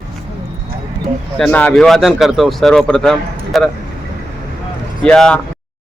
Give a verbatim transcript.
त्यांना अभिवादन करतो सर्वप्रथम. तर या